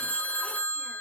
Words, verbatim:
(no speech)